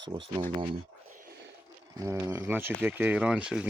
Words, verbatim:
в основному. Значить, як я і раніше